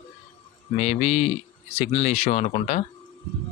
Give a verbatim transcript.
Maybe signal issue అనుకుంటా.